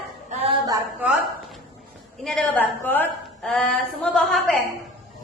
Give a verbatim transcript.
uh, barcode. Ini adalah barcode. Uh, semua bawa H P.